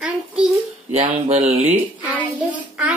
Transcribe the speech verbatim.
Anting. Yang beli. Halus.